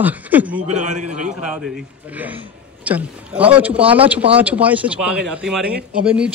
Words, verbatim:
मुंह पे लगाने के लिए कहीं खराब दे दी। चल आओ छुपा ला, छुपा छुपा इसे छुपा के जाती मारेंगे। अबे नहीं